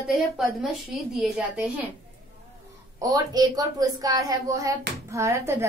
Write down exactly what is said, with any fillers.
पद्मश्री दिए जाते हैं। और एक और पुरस्कार है वो है भारत